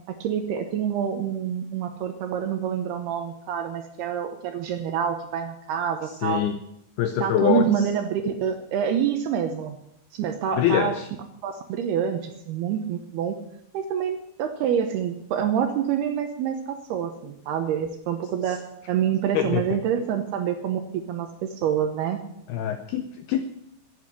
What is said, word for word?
aquele, tem um, um, um ator que agora eu não vou lembrar o nome, claro, mas que era, que era o general que vai na casa e tal. Sim, Christopher Waltz. Tá atuando de maneira brilhante. É isso mesmo. Isso mesmo, tá, brilhante. Tá uma atuação brilhante, assim, muito, muito bom. Mas também, ok, assim, é um ótimo filme, mas, mas passou, assim, sabe? Esse foi um pouco da, da minha impressão, mas é interessante saber como fica nas pessoas, né? Ah, que, que,